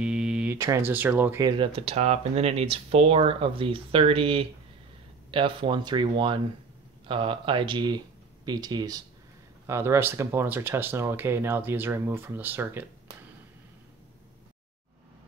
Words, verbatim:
the transistor located at the top, and then it needs four of the thirty F one thirty-one uh, I G B Ts. Uh, the rest of the components are tested and okay now that these are removed from the circuit.